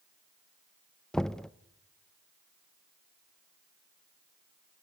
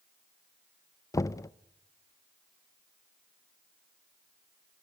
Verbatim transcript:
(no speech)